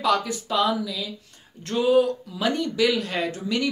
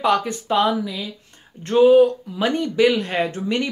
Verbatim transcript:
पाकिस्तान ने जो money bill है, जो मिनी